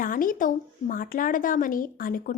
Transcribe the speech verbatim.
రాణితో మాట్లాడదామని అనుకున్నాడు.